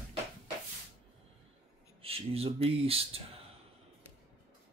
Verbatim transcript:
She's a beast.